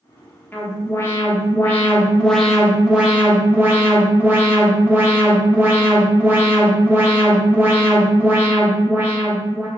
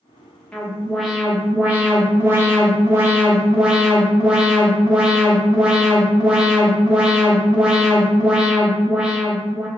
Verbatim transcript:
(no speech)